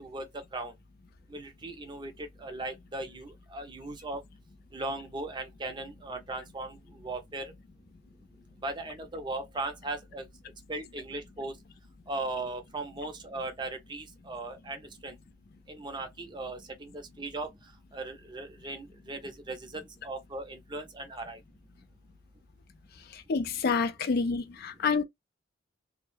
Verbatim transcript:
toward the crown. Military innovated uh, like the u- uh, use of longbow and cannon uh, transformed warfare. By the end of the war, France has ex- expelled English force uh, from most uh, territories uh, and strength in monarchy, uh, setting the stage of uh, re- re- re- resistance of uh, influence and arrive. Exactly. And